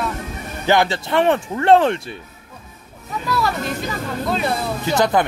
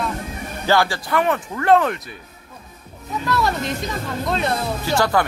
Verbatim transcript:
야 근데 창원 졸라 멀지. 차 타고 가면 네 시간 반 걸려요. 기차 타면.